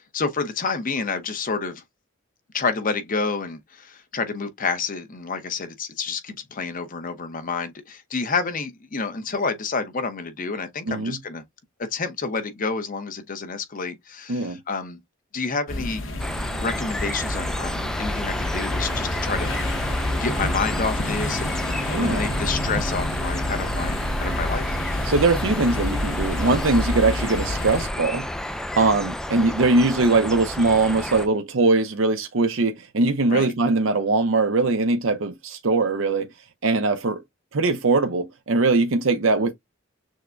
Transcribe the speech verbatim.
So for the time being, I've just sort of tried to let it go and tried to move past it. And like I said, it's it just keeps playing over and over in my mind. Do you have any, you know, until I decide what I'm going to do, and I think I'm just Mhm. going to attempt to let it go as long as it doesn't escalate. Yeah. Um, do you have any recommendations on, on anything I can do just just to try to get my mind off this and eliminate this stress off out of my out of my life? So there are a few things that you can do. One thing is you could actually get a stress ball. Um, and you, they're usually like little small, almost like little toys, really squishy, and you can really Right. find them at a Walmart, really any type of store, really, and uh, for pretty affordable. And really, you can take that with